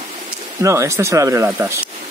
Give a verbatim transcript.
No, este es el abrelatas.